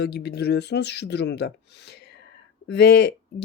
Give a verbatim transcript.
gibi duruyorsunuz şu durumda. Ve